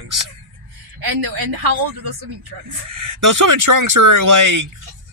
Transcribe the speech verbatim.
And, and how old are those swimming trunks? Those swimming trunks are like